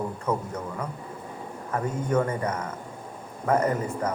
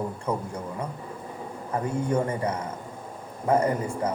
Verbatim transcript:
ထုတ်ပြီးတော့ဗောနော် R B E ရောနဲ့ဒါ Back Alistair